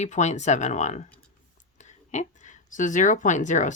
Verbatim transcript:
three point seven one. Okay, so zero point zero